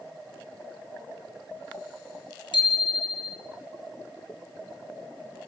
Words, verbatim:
(no speech)